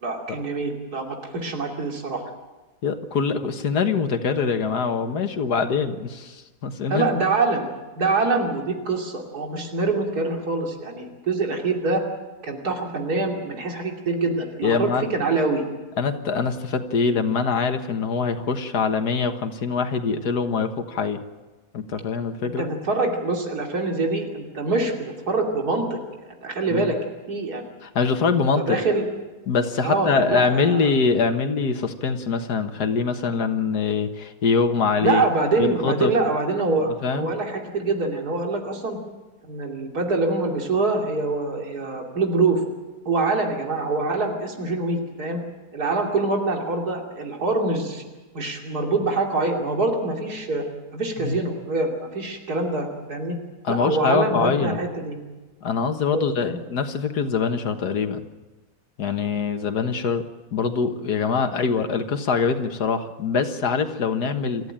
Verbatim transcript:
لا كان جميل، لا ما اتفقش معاك في دي الصراحه. يا- كل السيناريو متكرر يا جماعة، هو ماشي وبعدين لا لا، سيناريو. ده عالم، ده عالم ودي قصه، هو مش سيناريو متكرر خالص يعني. الجزء الاخير ده كان تحفه فنيه من حيث حاجات كتير جدا، يا الاخراج فيه كان معلم، عالي قوي. انا ات- انا استفدت ايه لما انا عارف ان هو هيخش على مية وخمسين واحد يقتلهم ويخرج حي؟ انت فاهم انت الفكرة؟ بتتفرج، بص الافلام اللي زي دي انت مش بتتفرج بمنطق يعني، خلي مم. بالك في يعني. انا مش بتفرج انت بمنطق، داخل. بس حتى اه اعمل لا لي اعمل لي سسبنس مثلا، خليه مثلا إيه، يغمى لا، عليه، وبعدين بعدين يتخطف. لا وبعدين هو انت هو قال فاهم؟ لك حاجات كتير جدا يعني. هو قال لك اصلا ان البدله اللي هم بيلبسوها هي هي بلوت بروف. هو عالم يا جماعه، هو عالم اسمه جون ويك، فاهم؟ العالم كله مبني على الحوار ده. الحوار مش مش مربوط بحاجه قويه، ما هو برضك ما فيش ما فيش مم. كازينو، ما فيش الكلام ده، فاهمني؟ انا ما لا هو بقولش حاجة عالم مبني على واقعية، الحته دي. انا قصدي برضه زي نفس فكرة ذا بانشر تقريبا. يعني ذا بانشر برضو يا جماعة، أيوة القصة عجبتني بصراحة، بس عارف لو نعمل